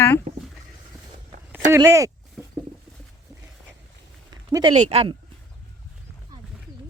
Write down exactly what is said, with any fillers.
ซื้อเลขไม่แต่เลขอัน